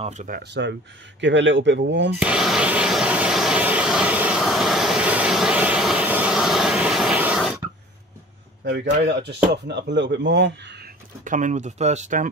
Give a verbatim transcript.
after that. So give it a little bit of a warm. There we go, that'll just soften it up a little bit more. Come in with the first stamp.